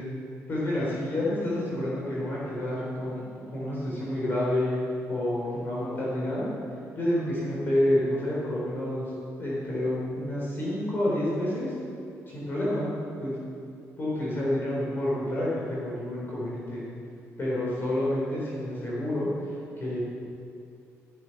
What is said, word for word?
Pues mira, si ya te estás asegurando que no va a quedar con con una situación muy grave o que me va a matar ni nada, yo digo que sí me pegue, no sé, por lo menos entre unas cinco a diez veces sin problema. Pues puedo utilizar el dinero, me puedo recuperar y no tengo ningún inconveniente, pero solamente si me aseguro que